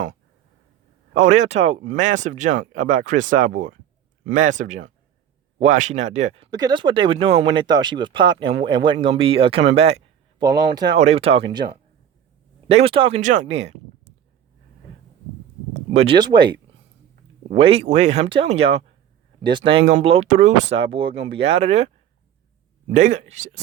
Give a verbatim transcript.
Oh, they'll talk massive junk about Cris Cyborg. Massive junk. Why is she not there? Because that's what they were doing when they thought she was popped and, and wasn't going to be uh, coming back for a long time. Oh, they were talking junk. They was talking junk then. But just wait. Wait, wait. I'm telling y'all, this thing going to blow through. Cyborg going to be out of there. They